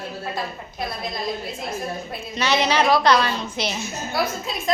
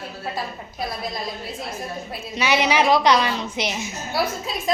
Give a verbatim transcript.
ફટાફટ ઠેલા વેલા લઈને બેસી શત્રુભાઈને ના રે ના રોકાવાનું છે કહું છું ખરી